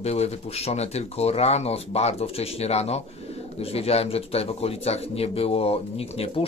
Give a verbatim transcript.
Były wypuszczone tylko rano, bardzo wcześnie rano, gdyż wiedziałem, że tutaj w okolicach nie było, nikt nie puszczał.